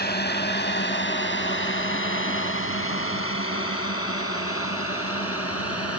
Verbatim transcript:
(no speech)